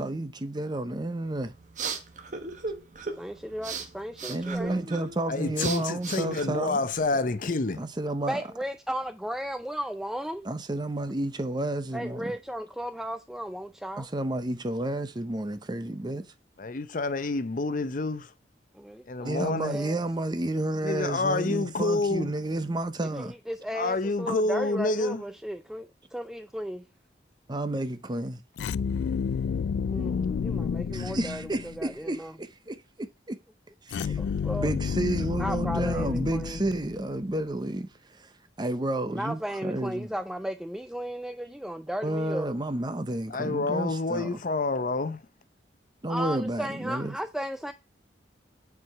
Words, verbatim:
Oh, you keep that on the internet. Same shit right. Same shit right. Talk hey, to take that boy outside and kill him. I said I'm Fake about, Rich on the gram, we don't want him. I said I'm about to eat your ass. Fake Rich on Clubhouse, we don't want y'all. I said I'm about to eat your ass this morning, crazy bitch. Man, you trying to eat booty juice? In the yeah, morning? I'm about, yeah, I'm about to eat her nigga, ass. Are you Fuck cool? You, nigga. It's my time. Eat this ass. Are you cool, dirty right nigga? Now, but shit, come, come eat it clean. I'll make it clean. Mm, you might make it more dirty with your goddamn mouth. Well, Big C, what go down? Big C, I better leave. Hey, Rose. Mouth ain't even clean. You talking about making me clean, nigga? You gonna dirty uh, me up? My mouth ain't clean. Hey, Rose, where you from, Rose? Don't um, worry about same, it. I, I stay in the same.